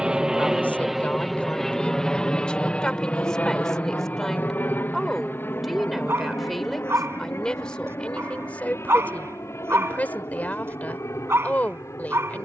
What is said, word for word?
And the sick guy kindly she looked up in his face and exclaimed, "Oh, do you know about Felix? I never saw anything so pretty." Then presently after, "Oh, Lee," and